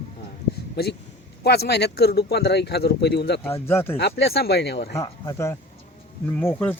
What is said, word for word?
म्हणजे पाच महिन्यात करडू पंधरा एक हजार रुपये देऊन जातो जात आपल्या सांभाळण्यावर. हा आता मोकळं